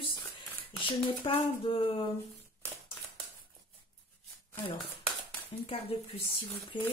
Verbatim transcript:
Je n'ai pas de... Alors, une carte de plus, s'il vous plaît.